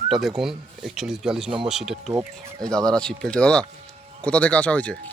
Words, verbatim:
এটা দেখুন একচল্লিশ বিয়াল্লিশ নম্বর সিটের টোপ। এই দাদারা ছিপ ফেলছে। দাদা কোথা থেকে আসা হয়েছে?